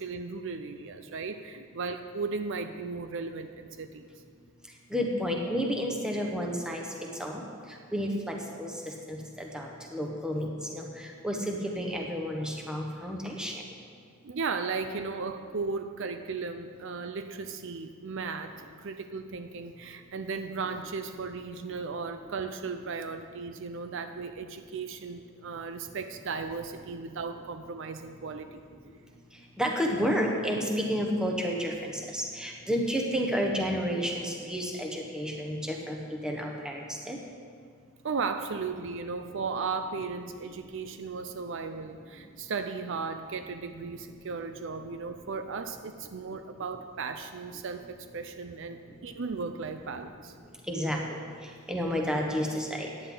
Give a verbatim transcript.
in rural areas, right? While coding might be more relevant in cities. Good point. Maybe instead of one size fits all, we need flexible systems that adapt to local needs, you know, while still giving everyone a strong foundation. Yeah, like you know, a core curriculum, uh, literacy, math, critical thinking, and then branches for regional or cultural priorities. You know, that way education uh, respects diversity without compromising quality. That could work. And speaking of cultural differences, don't you think our generations views education differently than our parents did? Oh, absolutely. You know, for our parents, education was survival. Study hard, get a degree, secure a job. You know, for us, it's more about passion, self expression, and even work life balance. Exactly. You know, my dad used to say,